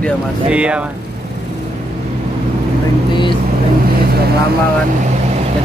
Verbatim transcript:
dia mas. Iya mas. Rintis, rintis, lama kan.